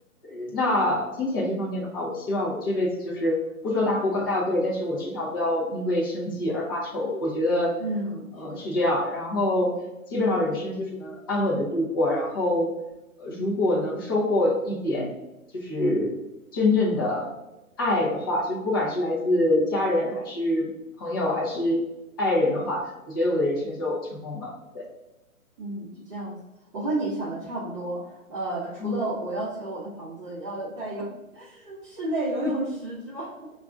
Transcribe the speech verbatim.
那金钱这方面的话，我希望我这辈子就是不说大富大贵，但是我至少不要因为生计而发愁。我觉得，呃，是这样。然后基本上人生就是能安稳的度过。然后，呃如果能收获一点就是真正的爱的话，就是不管是来自家人还是朋友还是爱人的话，我觉得我的人生就成功了。对。嗯，是这样子。我和你想的差不多。呃，除了嗯。我要求我的房子要带一个室内游泳池之外，